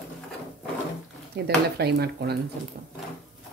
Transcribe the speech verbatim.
ಇದೆಲ್ಲ ಫ್ರೈ ಮಾಡ್ಕೊಳ್ಳೋಣ ಸ್ವಲ್ಪ.